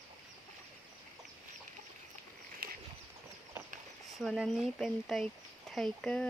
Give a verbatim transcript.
ส่วนอันนี้เป็นไทไทเกอร์